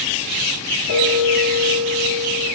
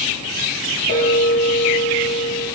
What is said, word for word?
(no speech)